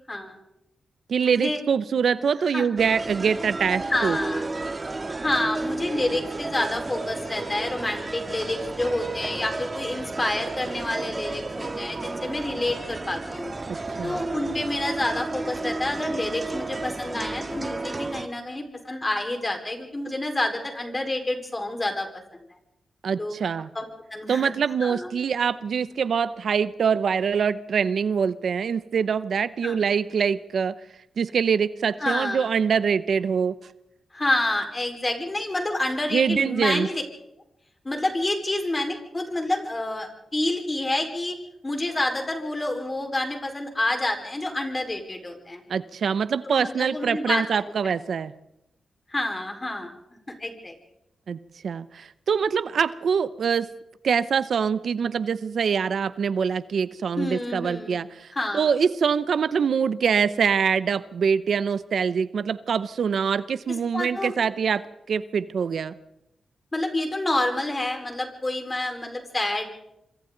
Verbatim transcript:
हाँ। कि मुझे लिरिक्स खूबसूरत हो तो हाँ, you gay get attached to. हाँ। हाँ, मुझे लिरिक्स पे ज़्यादा फ़ोकस रहता है, रोमांटिक लिरिक्स जो होते हैं या फिर कोई इंस्पायर करने वाले लिरिक्स होते हैं, जिनसे मैं रिलेट कर पाती हूँ। अच्छा। तो उन पे मेरा ज़्यादा फ़ोकस रहता है, अगर लिरिक्स मुझे पसंद आए हैं, तो म्यूज़िक भी कहीं न कहीं पसंद आ ही जाता है क्योंकि मुझे ना ज़्यादातर अंडररेटेड सॉन्ग ज़्यादा पसंद हैं। लोग अच्छा, बहुत कम पसंद तो मतलब हाँ। मोस्टली आप जो इसके बहुत हाइप्ड और वायरल और ट्रेंडिंग बोलते हैं, इंस्टेड ऑफ दैट यू हाँ। लाइक लाइक जिसके लिरिक्स अच्छे हों और जो हाँ। अंडररेटेड हो। हाँ, एग्ज़ैक्टली नहीं मतलब अंडररेटेड हिडन मैं नहीं जेम्स। देखती मतलब ये चीज़ मैंने खुद मतलब अ, फ़ील की है कि मुझे ज़्यादातर वो लोग वो गाने पसंद आ जाते हैं जो अंडररेटेड होते हैं। अच्छा, मतलब तो मतलब पर्सनल वो मेरी बात प्रेफ़रेंस आपका समझ वैसा है। हाँ, हाँ, एग्ज़ैक्टली। अच्छा, तो मतलब आपको अ, कैसा सॉन्ग कि मतलब जैसे सैयारा आपने बोला कि एक सॉन्ग हुँ, डिस्कवर किया, हुँ। तो हाँ। इस सॉन्ग का मतलब मूड क्या है? सैड, अपबीट या नॉस्टैल्जिक मतलब कब सुना और किस इसका मूवमेंट तो के साथ ये आपके फिट हो गया? मतलब ये तो नॉर्मल है, मतलब कोई मैं मतलब सैड